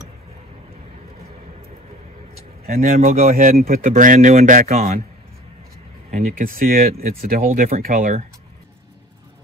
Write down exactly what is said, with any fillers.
And then we'll go ahead and put the brand new one back on. And you can see it, it's a whole different color.